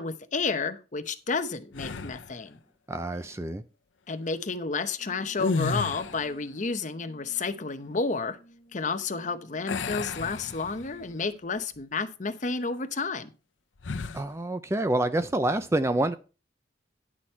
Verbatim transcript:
with air, which doesn't make methane. I see. And making less trash overall by reusing and recycling more can also help landfills last longer and make less math methane over time. Okay, well, I guess the last thing I want